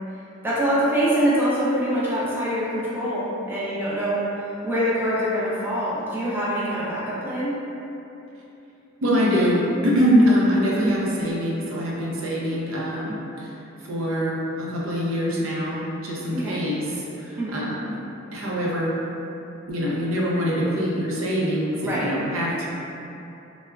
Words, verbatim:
That's a lot to face, and it's also pretty much outside of your control, and you don't know where the cards are gonna fall. Do you have any kinda backup plan? Well, I do. Um, I definitely have a savings, so I have been saving, um, for a couple of years now just in Okay. case. Mhm. Um, however, you know, you never wanna deplete your savings if you Right. don't have to.